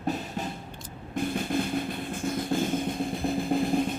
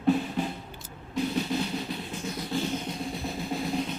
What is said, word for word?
(no speech)